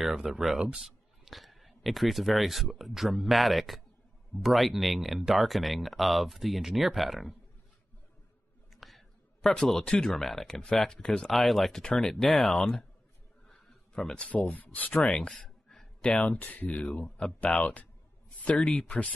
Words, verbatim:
of the robes. It creates a very dramatic brightening and darkening of the engineer pattern. Perhaps a little too dramatic, in fact, because I like to turn it down from its full strength down to about thirty percent